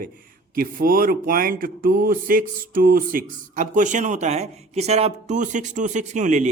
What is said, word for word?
कि four point two six to six. अब question होता है कि सर आप टू सिक्स टू सिक्स क्यों ले लिए?